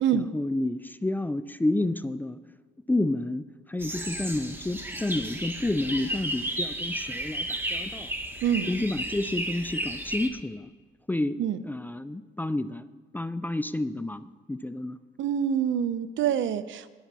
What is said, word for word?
然嗯。后你需要去应酬的部门，还有就是在某些在某一个部门，你到底需要跟谁来打交道，你嗯。就把这些东西搞清楚了，会嗯。呃帮你的帮帮一些你的忙，你觉得呢？嗯，对。